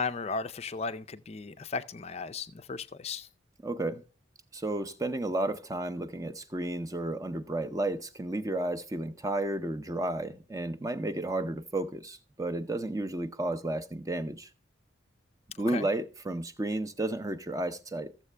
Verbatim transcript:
or artificial lighting could be affecting my eyes in the first place. Okay. So spending a lot of time looking at screens or under bright lights can leave your eyes feeling tired or dry and might make it harder to focus, but it doesn't usually cause lasting damage. Blue Okay. light from screens doesn't hurt your eyesight.